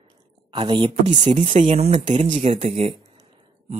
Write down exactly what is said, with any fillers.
அதை எப்படி சரி செய்யணும்னு தெரிஞ்சுக்கிறதுக்கு